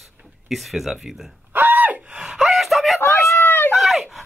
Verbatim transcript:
Isso fez à vida. Ai! Ai, este está medo mais! Ai!